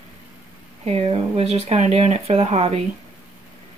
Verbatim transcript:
who was just kind of doing it for the hobby.